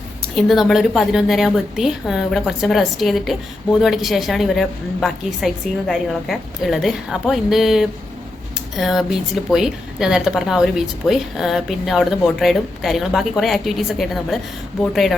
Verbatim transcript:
ഇന്ന് നമ്മളൊരു പതിനൊന്നര ആകുമ്പോൾ എത്തി. ഇവിടെ കുറച്ച് സമയം റെസ്റ്റ് ചെയ്തിട്ട് മൂന്ന് മണിക്ക് ശേഷമാണ് ഇവരെ ബാക്കി സൈറ്റ് സീയിങ്ങും കാര്യങ്ങളൊക്കെ ഉള്ളത്. അപ്പോൾ ഇന്ന് ബീച്ചിൽ പോയി, ഞാൻ നേരത്തെ പറഞ്ഞ ആ ഒരു ബീച്ചിൽ പോയി. പിന്നെ അവിടുന്ന് ബോട്ട് റൈഡും കാര്യങ്ങളും ബാക്കി കുറേ ആക്ടിവിറ്റീസൊക്കെ ഉണ്ട്. നമ്മൾ ബോട്ട് റൈഡ്